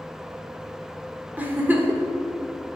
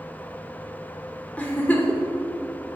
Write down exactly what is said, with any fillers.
(no speech)